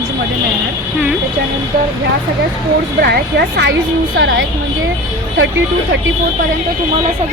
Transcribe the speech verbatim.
मध्ये मिळणार. त्याच्यानंतर ह्या सगळ्या स्पोर्ट्स ब्रा आहेत, ह्या साईजनुसार आहेत, म्हणजे थर्टी टू थर्टी फोर पर्यंत तुम्हाला सगळं